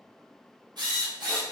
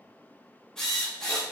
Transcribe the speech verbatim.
(no speech)